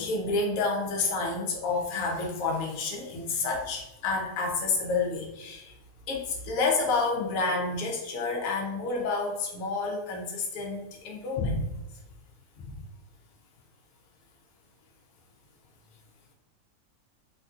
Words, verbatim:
He break down the science of habit formation in such an accessible way. It's less about grand gesture and more about small, consistent improvement.